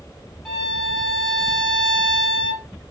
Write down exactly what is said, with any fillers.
(no speech)